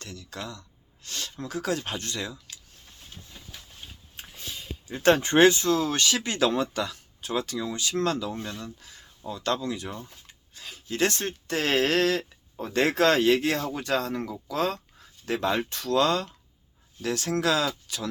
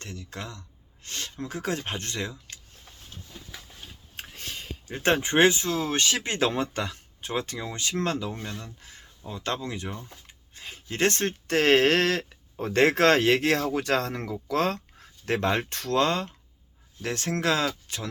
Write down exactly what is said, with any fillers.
테니까 한번 끝까지 봐주세요. 일단 조회수 십이 넘었다. 저 같은 경우 십만 넘으면은 어, 따봉이죠. 이랬을 때 어, 내가 얘기하고자 하는 것과 내 말투와 내 생각 전